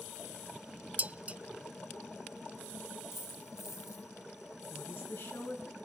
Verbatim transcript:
What is the show